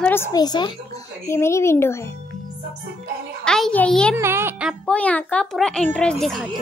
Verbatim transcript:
और स्पेस है, ये मेरी विंडो है। आइए मैं आपको यहाँ का पूरा एंट्रेंस दिखाती हूँ।